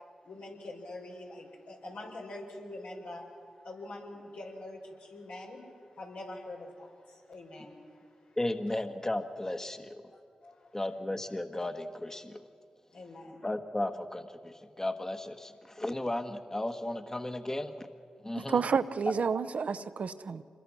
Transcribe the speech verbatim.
women can marry, like a, a man can marry two women, but a woman getting married to two men, I've never heard of that. Amen. Amen. God bless you. God bless you and God increase you. Amen. That's powerful contribution. God bless us. Anyone else want to come in again? Mm-hmm. Prophet, please, I want to ask a question.